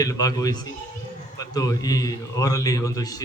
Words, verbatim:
ಭಾಗವಹಿಸಿ ಮತ್ತು ಈ ಅವರಲ್ಲಿ ಒಂದು